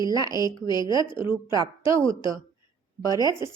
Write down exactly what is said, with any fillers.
तिला एक वेगळंच रूप प्राप्त होतं. बऱ्याच